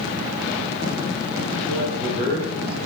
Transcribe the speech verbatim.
Good bird.